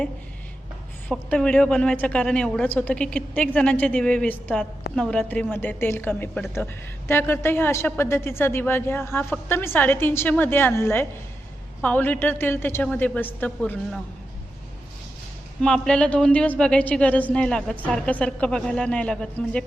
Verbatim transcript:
फक्त व्हिडिओ बनवायचं कारण एवढंच होतं की कित्येक जणांचे दिवे विझतात नवरात्रीमध्ये, तेल कमी पडतं, त्याकरता ह्या अशा पद्धतीचा दिवा घ्या. हा फक्त मी साडेतीनशेमध्ये आणला आहे. पाव लिटर तेल त्याच्यामध्ये बसतं पूर्ण. मग आपल्याला दोन दिवस बघायची गरज नाही लागत, सारखं सारखं बघायला नाही लागत. म्हणजे